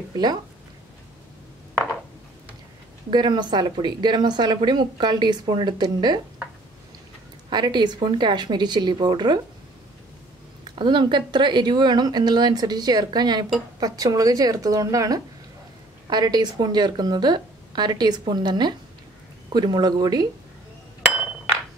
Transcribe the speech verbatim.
ഗരം മസാലപ്പൊടി ഗരം മസാലപ്പൊടി മുക്കാൽ ടീസ്പൂൺ എടുത്തിട്ടുണ്ട്. അര ടീസ്പൂൺ കാശ്മീരി ചില്ലി പൗഡർ. അത് നമുക്ക് എത്ര എരിവ് വേണം എന്നുള്ളതനുസരിച്ച് ചേർക്കാം. ഞാനിപ്പോൾ പച്ചമുളക് ചേർത്തതുകൊണ്ടാണ് അര ടീസ്പൂൺ ചേർക്കുന്നത്. അര ടീസ്പൂൺ തന്നെ കുരുമുളക് പൊടി.